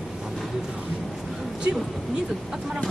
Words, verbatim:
チーム人数集まらない。